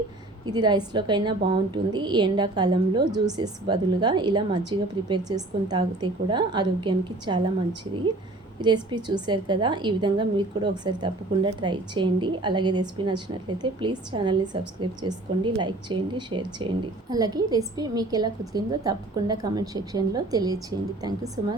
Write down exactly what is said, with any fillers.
ఇది రైస్లోకైనా బాగుంటుంది. ఎండాకాలంలో జ్యూసెస్ బదులుగా ఇలా మజ్జిగ ప్రిపేర్ చేసుకొని తాగితే కూడా ఆరోగ్యానికి చాలా మంచిది. ఈ రెసిపీ చూశారు కదా, ఈ విధంగా మీరు కూడా ఒకసారి తప్పకుండా ట్రై చేయండి. అలాగే రెసిపీ నచ్చినట్లయితే ప్లీజ్ ఛానల్ని సబ్స్క్రైబ్ చేసుకోండి, లైక్ చేయండి, షేర్ చేయండి. అలాగే రెసిపీ మీకు ఎలా కుదిరిందో తప్పకుండా కామెంట్ సెక్షన్లో తెలియచేయండి. Thank you so much.